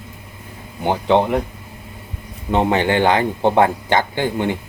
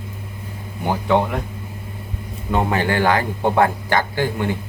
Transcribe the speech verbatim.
เหมาะเจาะเลยหน่อใหม่หลายๆนี่พอบ้านจัดเลยมื้อนี้